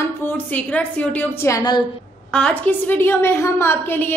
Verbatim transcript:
Food secrets YouTube channel. आज की इस वीडियो में हम आपके लिए